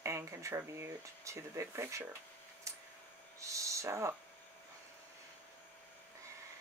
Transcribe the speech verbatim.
and contribute to the big picture. So,